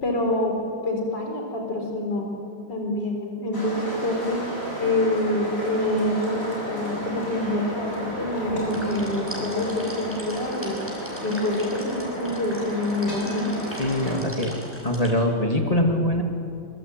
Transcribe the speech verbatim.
pero España patrocinó también. Entonces, pues, eh, eh, como que viajar, eh, porque nosotros y, y pues, eso es un negocio. Sí, la verdad que han sacado películas muy buenas.